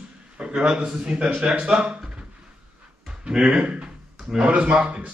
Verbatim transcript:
Ich habe gehört, das ist nicht dein stärkster. Nee. Nee. Aber das macht nichts.